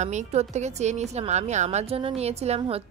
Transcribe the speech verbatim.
আমি একটু ওর থেকে চেয়ে নিয়েছিলাম। আমি আমার জন্য নিয়েছিলাম হচ্ছে